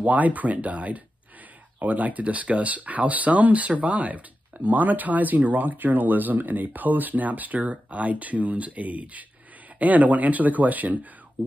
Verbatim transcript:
why print died. I would like to discuss how some survived, monetizing rock journalism in a post-Napster iTunes age. And I want to answer the question,